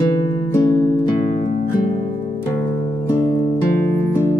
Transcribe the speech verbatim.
(no speech)